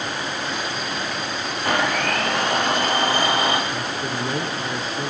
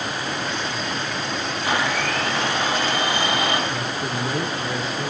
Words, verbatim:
That's the light.